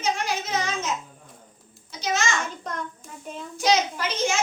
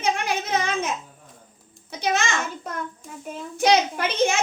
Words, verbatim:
நிறைய பேர் வராங்க. ஓகேவா? சரிப்பா. நான் தெரியும். சரி படிக்கிறியா?